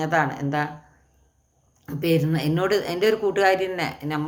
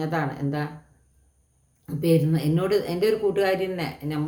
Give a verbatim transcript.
അതാണ് എന്താ പെരുന്ന എന്നോട് എൻ്റെ ഒരു കൂട്ടുകാരി തന്നെ നമ്മ